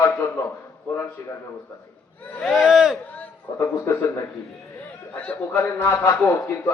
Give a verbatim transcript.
জন্য কোরআন শেখার ব্যবস্থা নেই। কথা বুঝতেছেন নাকি? আচ্ছা, ওখানে না থাকো কিন্তু